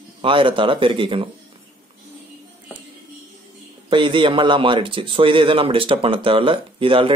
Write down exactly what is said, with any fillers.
ஆயிரத்தால பெருக்கிக்கணும். இப்போ இது எம்எல்லாம் மாறிடுச்சு. ஸோ இது எதுவும் நம்ம டிஸ்டர்ப் பண்ண தேவையில்ல. இது ஆல்ரெடி